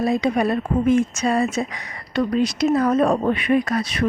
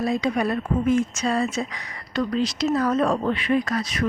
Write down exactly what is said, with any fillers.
ঢালাইটা ফেলার খুবই ইচ্ছা আছে, তো বৃষ্টি না হলে অবশ্যই কাজ শুরু